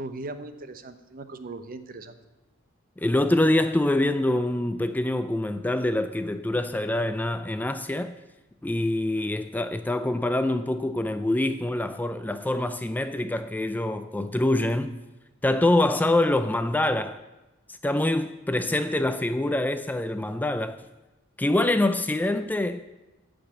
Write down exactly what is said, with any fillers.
cosmología muy interesante, tiene una cosmología interesante. El otro día estuve viendo un pequeño documental de la arquitectura sagrada en, A- en Asia y está- estaba comparando un poco con el budismo, la for- las formas simétricas que ellos construyen. Está todo basado en los mandalas. Está muy presente la figura esa del mandala, que igual en Occidente